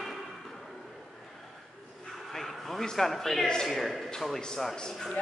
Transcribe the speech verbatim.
I've always gotten afraid of this feeder. It totally sucks.